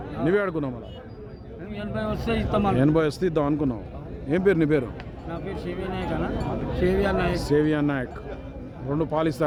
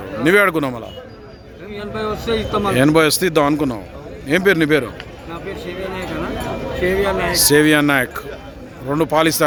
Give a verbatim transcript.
నువ్వే అడుగున్నావు మళ్ళా ఎనభై వస్తే ఇద్దాం అనుకున్నావు. ఏం పేరు నీ పేరు? సేవియా నాయక్. రెండు పాలిస్తా